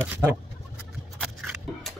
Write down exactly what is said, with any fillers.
Oh.